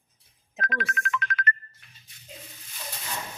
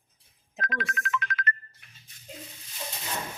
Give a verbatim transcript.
Tapos.